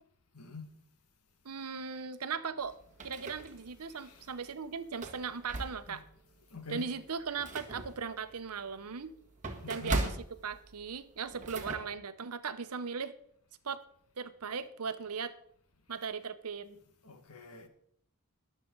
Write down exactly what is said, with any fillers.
Hmm. Hmm, kenapa kok kira-kira nanti di situ sam sampai situ mungkin jam setengah empatan lah kak. Okay. Dan di situ kenapa aku berangkatin malam dan biar di situ pagi, ya sebelum orang lain datang kakak bisa milih spot terbaik buat ngelihat matahari terbit. Oke. Okay.